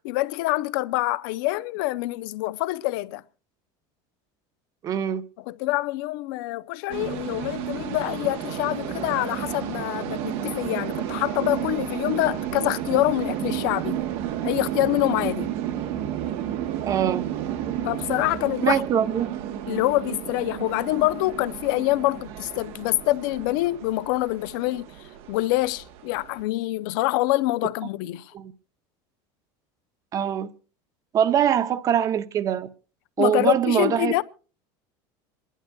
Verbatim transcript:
يبقى انت كده عندك اربع ايام من الاسبوع، فاضل ثلاثه. امم كنت بعمل يوم كشري ويومين التانيين بقى اي اكل شعبي كده على حسب ما ما بنتفق يعني. كنت حاطه بقى كل في اليوم ده كذا اختيار من الاكل الشعبي، اي اختيار منهم عادي. اه فبصراحه كان الواحد ماشي والله. اللي هو بيستريح. وبعدين برضو كان في ايام برضو بتستب... بستبدل البانيه بمكرونه بالبشاميل، جلاش. يعني بصراحه والله الموضوع كان مريح. اه والله هفكر اعمل كده. ما وبرضه جربتيش الموضوع انت هيبقى ده؟